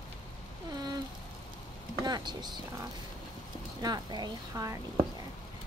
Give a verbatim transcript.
Mm, not too soft. It's not very hard either.